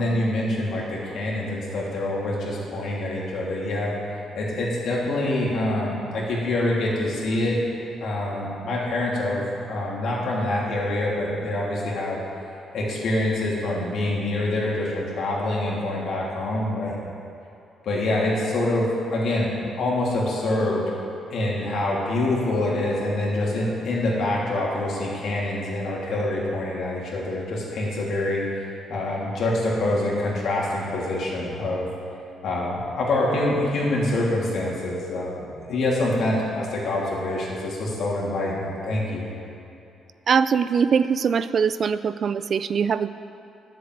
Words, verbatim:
Then you mentioned, like, the cannons and stuff, they're always just pointing at each other, yeah. It's it's definitely, um like, if you ever get to see it, um my parents are f um, not from that area, but they obviously have experiences from being near there just for traveling and going back home, but but, yeah, it's sort of, again, almost absurd in how beautiful it is, and then just in in the backdrop, you'll see cannons and artillery pointed at each other. It just paints a very, um, juxtaposing, contrasting position of, uh, of our hu human circumstances. Uh, you have some fantastic observations. This was so enlightening. Thank you. Absolutely. Thank you so much for this wonderful conversation. You have a